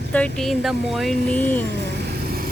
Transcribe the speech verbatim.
thirty in the morning.